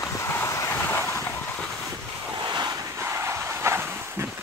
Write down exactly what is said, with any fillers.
(no speech)